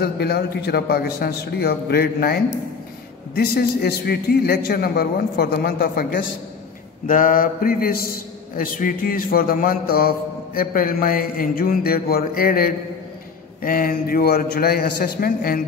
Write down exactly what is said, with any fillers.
Bilal, teacher of Pakistan study of grade nine. This is S V T lecture number one for the month of August. The previous S V Ts for the month of April, May and June that were added, and your July assessment, and